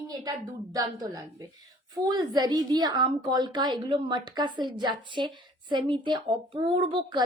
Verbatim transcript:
এটা দুর্দান্ত লাগবে। ফুল জারি দিয়ে আম কলকা, এগুলো মটকা সিল্ক যাচ্ছে, সেমিতে অপূর্ব